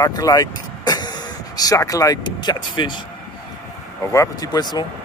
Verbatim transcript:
Shark-like, shark-like catfish. Au revoir, petit poisson.